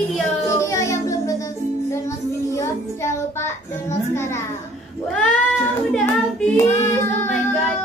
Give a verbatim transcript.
Video. Video yang belum download video, jangan lupa download sekarang. Wow, udah habis. Oh my god.